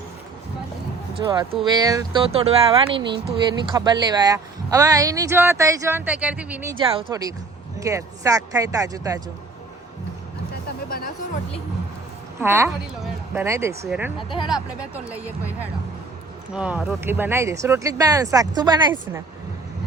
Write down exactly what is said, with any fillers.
જો તુવેર તો તોડવા આવવાની નહીં, તુવેરની ખબર લેવાયા. હવે અહીંની જો તઈ જો ને તઈ વીની જાઓ થોડીક ઘેર, શાક થાય તાજું તાજું. તમે બનાવશો રોટલી? હા બનાવી દઈશું હેડ. આપણે બે તો લઈએ પછી હેડ. હા રોટલી બનાવી દઈશું. રોટલી શાક તું બનાવીશ ને?